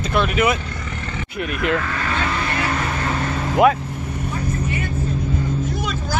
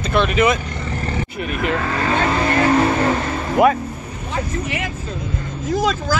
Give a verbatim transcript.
The car to do it. Kitty here. What? Why'd you answer? You looked right.